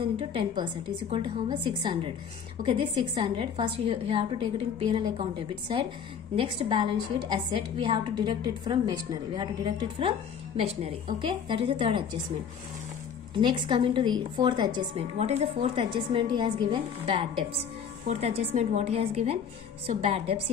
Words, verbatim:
into ten percent is equal to how much? six hundred. Okay, this six hundred, first you, you have to take it in P and L account debit side. Next balance sheet asset, we have to deduct it from machinery. We have to deduct it from machinery. Okay, that is the third adjustment. Next, coming to the fourth adjustment. What is the fourth adjustment he has given? Bad debts. Fourth adjustment, what he has given? So bad debts.